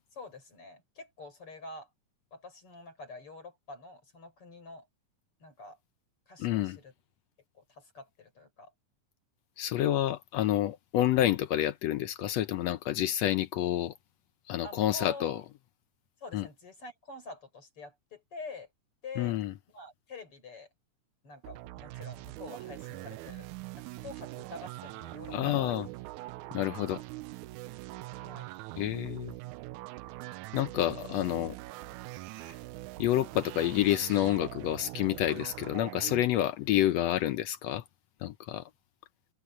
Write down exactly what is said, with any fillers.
そうですね。結構それが私の中ではヨーロッパのその国のなんか歌詞を知うん。る結構助かってるというか。それは、あの、オンラインとかでやってるんですか？それともなんか実際にこう、あの、あコンサーのト。うん。そうですね、実際にコンサートとしてやってて、で、うん。まあ、テレビでなんかもちろん今日は配信されてる、なんか紅白歌合戦とかっていうのがあああ、なるほど。へえ。なんか、あの、ヨーロッパとかイギリスの音楽がお好きみたいですけど、なんかそれには理由があるんですか？なんか、